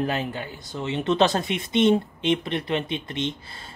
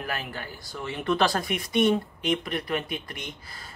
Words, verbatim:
line guys. So yung two thousand fifteen, April twenty-three,